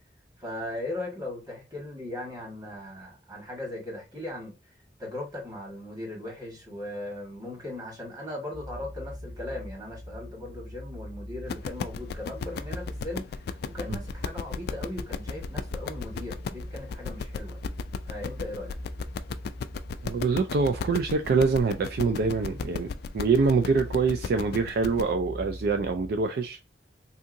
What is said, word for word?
فايه رايك لو تحكي لي يعني عن عن حاجه زي كده؟ احكي لي عن تجربتك مع المدير الوحش، وممكن عشان انا برضو تعرضت لنفس الكلام. يعني انا اشتغلت برضو في جيم، والمدير اللي كان موجود كان اكبر مننا في السن، وكان ماسك حاجه عبيطه قوي، وكان شايف نفسه قوي مدير. دي كانت حاجه مش حلوه. فانت ايه رايك؟ بالظبط، هو في كل شركة لازم هيبقى فيه دايما يعني يا إما مدير كويس يا مدير حلو، أو قصدي يعني أو مدير وحش.